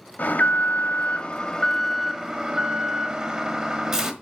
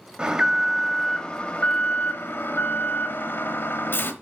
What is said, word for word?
(no speech)